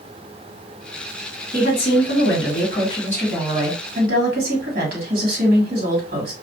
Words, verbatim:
He had seen from the window the approach of Mister Galloway, and delicacy prevented his assuming his old post